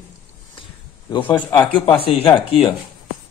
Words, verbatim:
Eu faço, aqui eu passei já aqui, ó.